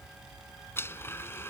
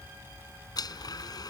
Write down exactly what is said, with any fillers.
(no speech)